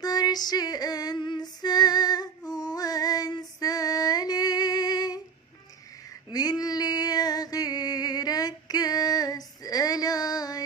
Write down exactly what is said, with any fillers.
مقدرش انسى وانسى ليه، مين ليا غيرك اسأل